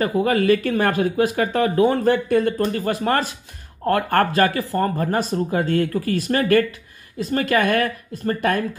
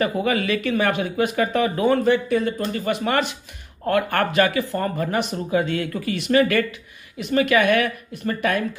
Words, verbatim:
तक होगा, लेकिन मैं आपसे रिक्वेस्ट करता हूँ don't wait till the twenty first March और आप जाके फॉर्म भरना शुरू कर दिए, क्योंकि इसमें डेट इसमें क्या है, इसमें टाइम